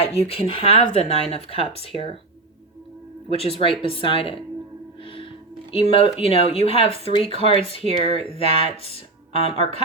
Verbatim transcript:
You can have the Nine of Cups here, which is right beside it. Emo- you know, you have three cards here that um, are